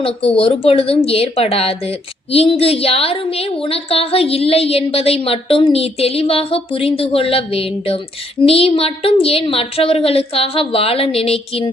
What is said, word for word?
உனக்கு ஒரு பொழுதும் ஏற்படாது. இங்கு யாருமே உனக்காக இல்லை என்பதை மட்டும் நீ தெளிவாக புரிந்து கொள்ள வேண்டும். நீ மட்டும் ஏன் மற்றவர்களுக்காக வாழ நினைக்கின்ற